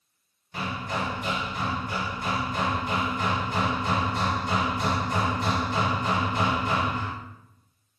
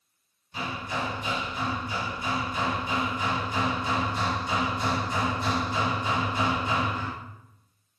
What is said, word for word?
(no speech)